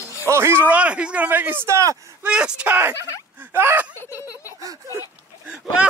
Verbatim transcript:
Oh, he's running. He's going to make me stop. Look at this guy. Ah!